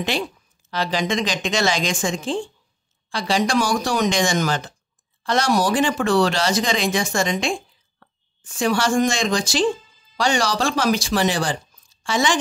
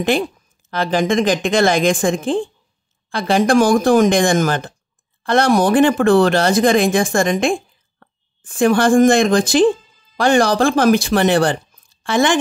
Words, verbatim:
అంటే ఆ గంటను గట్టిగా లాగేసరికి ఆ గంట మోగుతూ ఉండేదన్నమాట. అలా మోగినప్పుడు రాజుగారు ఏం చేస్తారంటే సింహాసనం దగ్గరికి వచ్చి వాళ్ళు లోపలికి పంపించమనేవారు. అలాగే